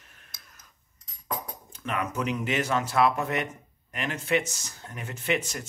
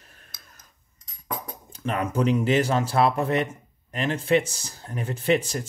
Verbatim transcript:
Now I'm putting this on top of it, and it fits. And if it fits, it's